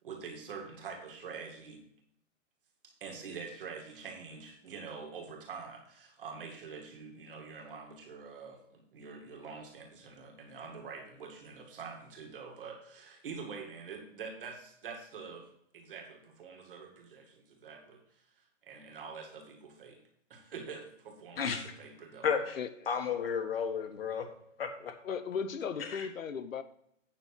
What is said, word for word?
with a certain type of strategy and see that strategy change, you know, over time. Uh, make sure that you, you know, you're in line with your uh, your your loan standards and the, and the underwriting, what you end up signing to, though. But either way, man, it, that that's that's the exactly the performance of the projections, exactly, and and all that stuff equal fake performance, fake production. I'm over here rolling, bro. But, but you know, the cool thing about